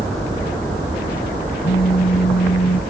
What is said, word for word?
(no speech)